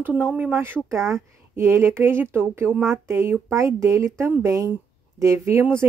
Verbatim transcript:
não me machucar, e ele acreditou que eu matei o pai dele também. Devíamos